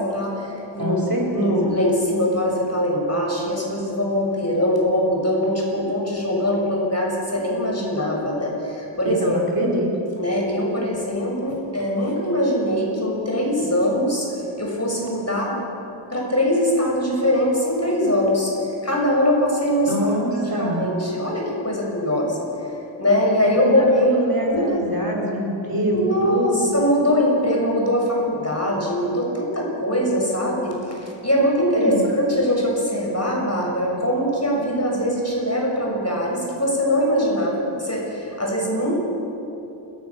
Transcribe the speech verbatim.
Não sei, no, lá em cima, tu olha, você tá lá embaixo e as coisas vão alterando, vão mudando, vão te, vão te jogando para lugares que você nem imaginava, né? Por exemplo, eu acredito, né? Eu, por exemplo, é, nunca imaginei que em três anos eu fosse mudar para três estados diferentes em três anos. Cada ano eu passei num estado diferente. Olha que coisa curiosa, né? E aí eu mudei amizades, emprego. Nossa, mudou o emprego, mudou a faculdade, mudou tanta coisa, sabe? E é muito interessante a gente observar, Bárbara, como que a vida às vezes te leva para lugares que você não imaginava. Você, às vezes, não